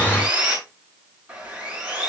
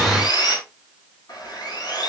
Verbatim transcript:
(no speech)